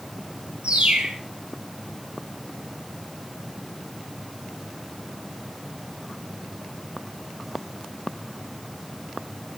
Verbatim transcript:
(no speech)